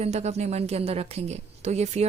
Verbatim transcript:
दिन तक अपने मन के अंदर रखेंगे तो ये फियर